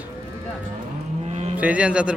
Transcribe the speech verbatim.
Friesian জাতের